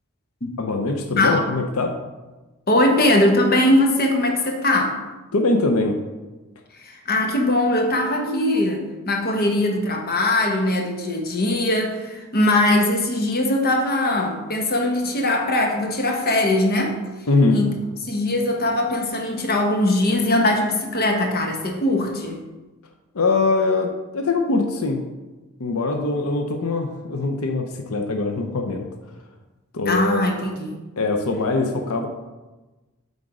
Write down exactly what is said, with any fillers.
Ah, boa noite, tudo bom? Como Ah, é que tá? oi Pedro, tô bem, e você, como é que você tá? Tudo bem também. Ah, que bom, eu tava aqui na correria do trabalho, né, do dia a dia, mas esses dias eu tava pensando de tirar pra, que eu vou tirar férias, né? Então, Uhum. esses dias eu tava pensando em tirar alguns dias e andar de bicicleta, cara, você curte? Ah, até que eu curto, sim. Embora eu, eu não tô com uma, eu não tenho uma bicicleta agora no momento. Ah, Tô, entendi. é, eu sou mais focado.